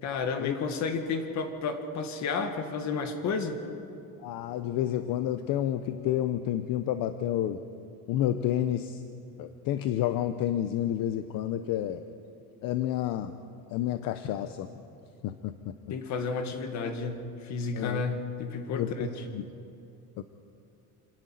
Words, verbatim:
Caramba, e consegue tempo para passear, para fazer mais coisa? Ah, de vez em quando eu tenho que ter um tempinho para bater o, o meu tênis. Tem que jogar um tênisinho de vez em quando, que é, é minha, é minha cachaça. Tem que fazer uma atividade física, né? Sempre Eu importante. preciso.